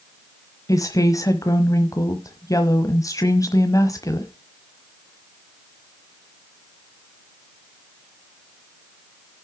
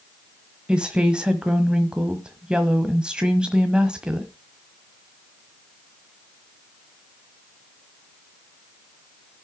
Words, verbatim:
His face had grown wrinkled, yellow, and strangely emasculate.